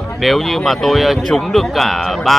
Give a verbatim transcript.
Nếu như mà tôi trúng được cả ba